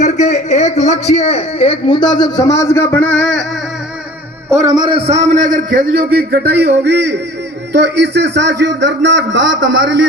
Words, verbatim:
करके एक लक्ष्य एक मुद्दा जब समाज का बना है और हमारे सामने अगर खेजड़ियों की कटाई होगी तो इससे साथियों दर्दनाक बात हमारे लिए